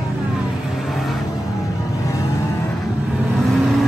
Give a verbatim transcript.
(no speech)